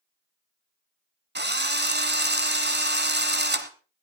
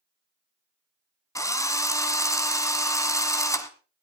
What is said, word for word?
(no speech)